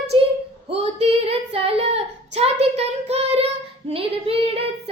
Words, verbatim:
होती रे चाल छाती कणखर निर्भीड